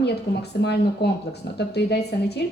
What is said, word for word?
пам'ятку максимально комплексно. Тобто йдеться не тільки